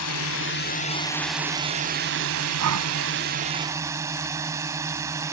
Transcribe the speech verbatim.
(no speech)